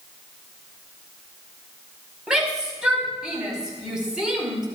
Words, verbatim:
Mister Penis, you seemed